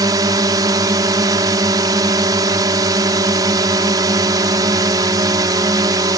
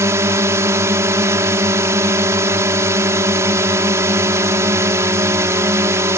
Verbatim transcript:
(no speech)